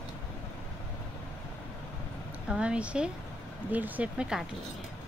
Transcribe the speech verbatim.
अब हम इसे दिल शेप में काट लेंगे।